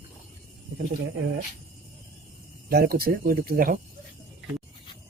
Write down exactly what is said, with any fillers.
এখান থেকে ডাইরেক্ট করছে ওই দিকটা দেখো